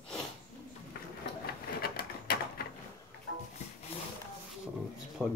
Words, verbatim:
So let's plug